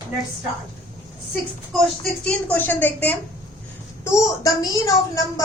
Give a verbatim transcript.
Let's start. Sixth question, sixteenth question देखते हैं। To the mean of number